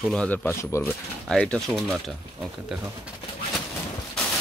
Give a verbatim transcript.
ষোলো হাজার পাঁচশো পড়বে। আর এটা হচ্ছে ওড়নাটা, ওকে দেখো